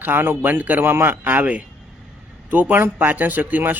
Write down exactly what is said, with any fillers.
ખાવાનું બંધ કરવામાં આવે તો પણ પાચન શક્તિમાં